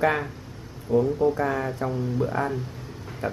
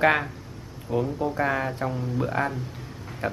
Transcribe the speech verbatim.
Coca, uống Coca trong bữa ăn